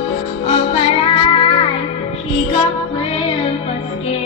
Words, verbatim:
All my life, she got